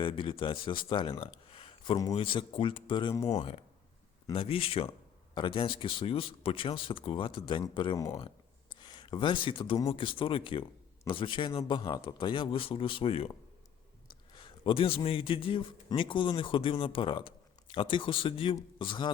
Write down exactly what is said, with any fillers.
реабілітація Сталіна. Формується культ перемоги. Навіщо Радянський Союз почав святкувати День перемоги? Версій та думок істориків надзвичайно багато, та я висловлю свою. Один з моїх дідів ніколи не ходив на парад, а тихо сидів, згадував,